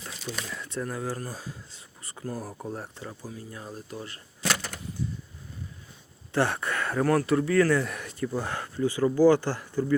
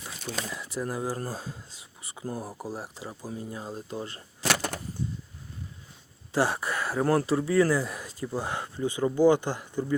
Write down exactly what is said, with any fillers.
Це, мабуть, з впускного колектора поміняли теж. Так, ремонт турбіни, типу, плюс робота. Турбіна